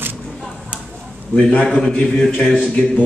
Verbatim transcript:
We're not going to give you a chance to get bored.